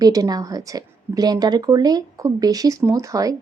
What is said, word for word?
বেটে নেওয়া হয়েছে। ব্লেন্ডারে করলে খুব বেশি স্মুথ হয়,